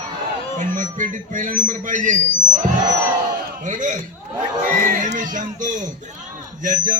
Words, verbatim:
पण मतपेटीत पहिला नंबर पाहिजे, बरोबर. मी नेहमी सांगतो ज्याच्या